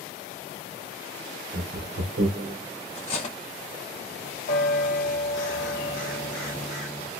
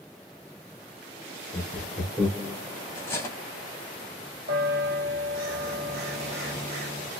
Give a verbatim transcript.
(no speech)